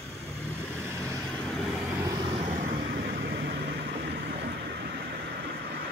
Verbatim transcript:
(no speech)